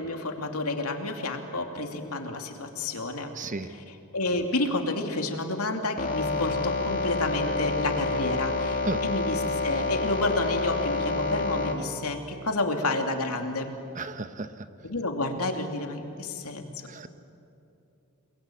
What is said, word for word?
il mio formatore che era al mio fianco, prese in mano la situazione. Sì. E mi ricordo che gli feci una domanda che mi svoltò completamente la carriera e Mh. mi disse e lo guardò negli occhi, mi chiamò per nome e mi disse: "Che cosa vuoi fare da grande?" E io lo guardai per dire: "Ma in che senso?"